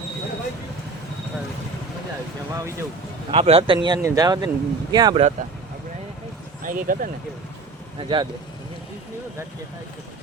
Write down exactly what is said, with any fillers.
આપણે હતા ત્યાં ની જવા દે ને ક્યાં આપણે હતા અહીં હતા ને જા દે